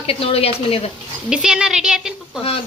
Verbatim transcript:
ನೋಡು ಗ್ಯಾಸ್ ಮನೆ ಅದ ಬಿಸಿ ಅನ್ನ ರೆಡಿ ಆಯ್ತಿನ್ ಪಪ್ಪ.